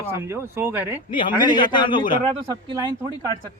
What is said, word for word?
समझो सो घर है नहीं, हम नहीं कर रहा तो सबकी लाइन थोड़ी काट सकते।